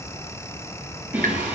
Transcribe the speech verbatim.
(no speech)